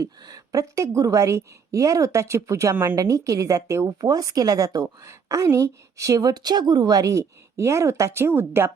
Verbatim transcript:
प्रत्येक गुरुवारी या व्रताची पूजा मांडणी केली जाते, उपवास केला जातो आणि शेवटच्या गुरुवारी या व्रताचे उद्यापन